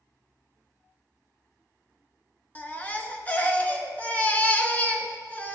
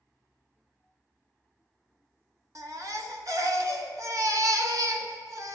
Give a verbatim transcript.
(no speech)